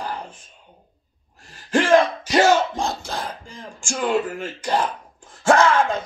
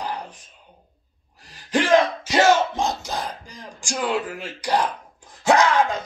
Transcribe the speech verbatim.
household. He done killed my goddamn children and got them. How the